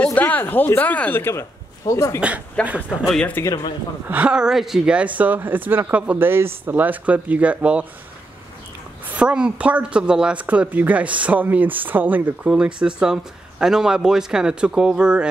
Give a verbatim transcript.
Hold speak, on, hold on. Speak to the camera. Hold on. Oh, you have to get him right in front of him. Alright, you guys, so it's been a couple days. The last clip you got, well, from parts of the last clip you guys saw me installing the cooling system. I know my boys kind of took over